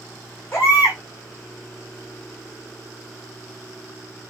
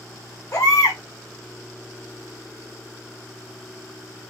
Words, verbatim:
(no speech)